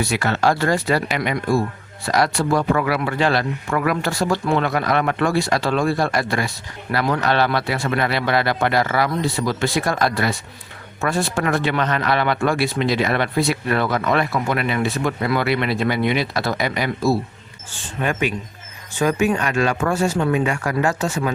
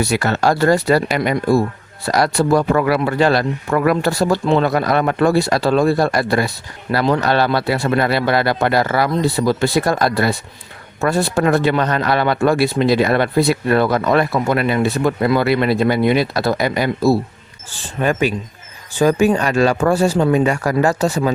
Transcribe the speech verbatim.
physical address, dan M M U. Saat sebuah program berjalan, program tersebut menggunakan alamat logis atau logical address. Namun alamat yang sebenarnya berada pada RAM disebut physical address. Proses penerjemahan alamat logis menjadi alamat fisik dilakukan oleh komponen yang disebut Memory Management Unit atau M M U. Swapping. Swapping adalah proses memindahkan data sementara